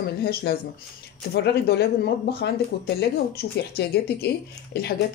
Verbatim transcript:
ملهاش لازمه. تفرغي دولاب المطبخ عندك والتلاجة وتشوفي احتياجاتك ايه، الحاجات